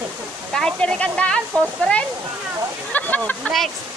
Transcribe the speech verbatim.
Kahit tirik ang daan, post pa rin. Oh, next.